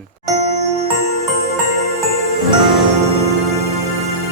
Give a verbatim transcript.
(no speech)